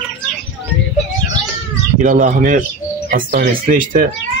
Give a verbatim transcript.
Hilal Ahmer Hastanesi'ne işte